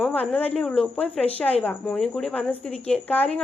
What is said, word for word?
മോൻ വന്നതല്ലേ ഉള്ളൂ, പോയി ഫ്രഷ് ആയി വാ. മോനും കൂടി വന്ന സ്ഥിതിക്ക് കാര്യങ്ങൾ